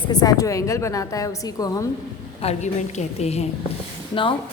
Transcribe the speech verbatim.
इसके साथ जो एंगल बनाता है उसी को हम आर्ग्यूमेंट कहते हैं। नाउ